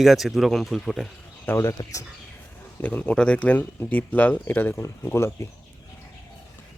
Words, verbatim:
ঠিক আছে, দুরকম ফুল ফোটে, তাও দেখাচ্ছি। দেখুন, ওটা দেখলেন ডিপ লাল, এটা দেখুন গোলাপি।